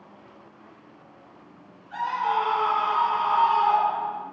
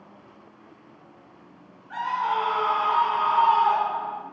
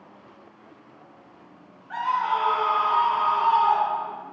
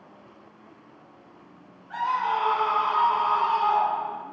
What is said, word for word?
(no speech)